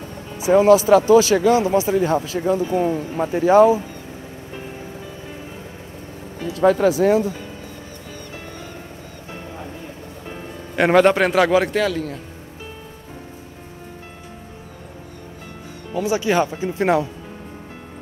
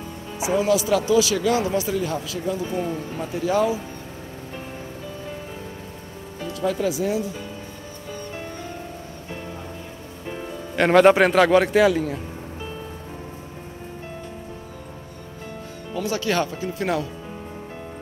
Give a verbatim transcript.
Esse é o nosso trator chegando, mostra ele, Rafa, chegando com material. A gente vai trazendo. É, não vai dar para entrar agora que tem a linha. Vamos aqui, Rafa, aqui no final.